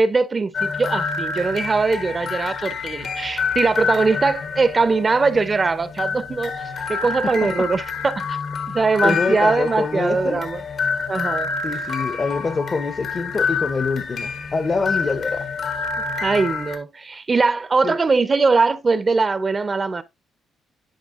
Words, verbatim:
de principio a fin, yo no dejaba de llorar, lloraba por todo. Si la protagonista eh, caminaba, yo lloraba, o sea, no, no, qué cosa tan horrorosa, o sea, demasiado, demasiado drama. Ajá. Sí, sí, a mí me pasó con ese quinto y con el último, hablaban y ya lloraba. Ay, no. Y la otro sí. que me hizo llorar fue el de La buena, mala, mala.